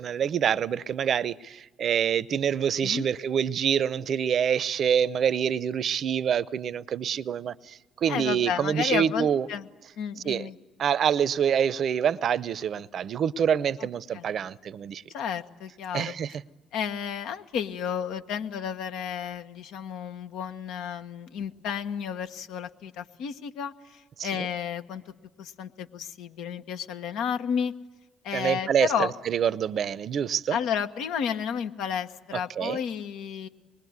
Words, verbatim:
la chitarra perché magari, ehm, ti innervosisci Mh-mh. perché quel giro non ti riesce, magari ieri ti riusciva e quindi non capisci come mai Eh quindi, vabbè, come magari a dicevi tu volte mh, sì, dimmi. ha ha le sue ha i suoi vantaggi e i suoi vantaggi. Culturalmente è molto Okay. appagante, come dicevi tu. Certo, chiaro. Ehm, anche io tendo ad avere, diciamo, un buon, mhmm, impegno verso l'attività fisica, Sì. ehm, quanto più costante possibile. Mi piace allenarmi, Che andai in ehm, palestra, però se ricordo bene, giusto? allora prima mi allenavo in palestra, Okay. poi